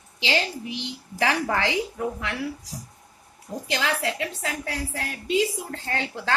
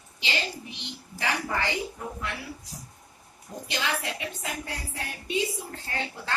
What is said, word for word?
can be done by Rohan. उसके बाद second sentence है, बी शुड हेल्प द